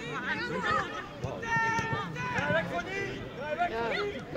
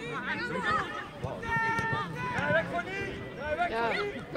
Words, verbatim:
Ja.